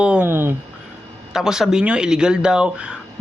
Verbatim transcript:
Tapos sabi nyo, illegal daw.